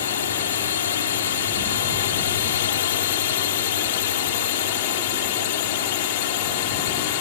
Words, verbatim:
(no speech)